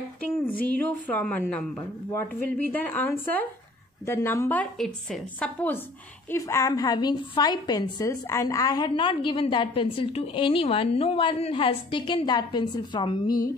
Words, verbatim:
subtracting zero from a number, what will be the answer? The number itself. Suppose if I am having five pencils and I had not given that pencil to anyone, no one has taken that pencil from me,